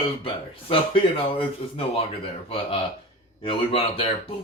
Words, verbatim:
it was better. So, you know, it's, it's no longer there. But, uh, you know, we run up there, boom.